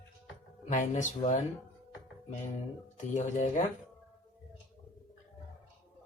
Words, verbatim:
minus one, तो ये हो जाएगा